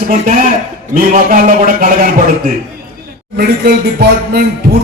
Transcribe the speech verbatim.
మీ మొఖాల్లో కూడా కళ కనపడుద్ది. Medical department